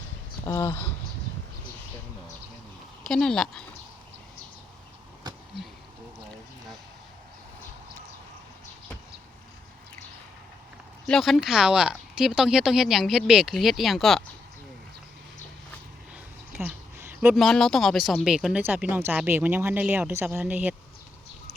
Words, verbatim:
เออแค่นั้นแหละแล้วขั้นข่าวอ่ะที่ต้องเฮ็ดต้องเฮ็ดอย่างเฮ็ดเบรกหรือเฮ็ดอย่างก็ค่ะรถนอนเราต้องเอาไปซ่อมเบรกกันด้วยจ้าพี่น้องจ้าเบรกมันยังพันได้แล้วด้วยจ้าพันได้เฮ็ด